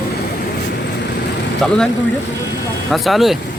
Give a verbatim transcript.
चालू आहे ना तो व्हिडिओ? हा चालू आहे.